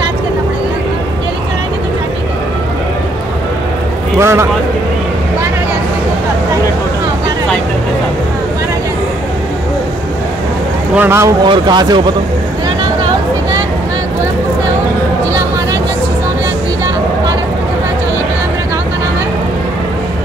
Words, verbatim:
पुराना तुम्हारा नाम और कहाँ से हो पता? मेरा नाम राहुल सिंह है, मैं गोरखपुर से हूँ, जिला महाराजगंज, सिसौलिया, बीजा, भारत में चौदह मेरा गाँव का नाम है।